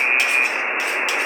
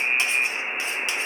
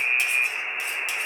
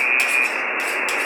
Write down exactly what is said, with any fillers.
(no speech)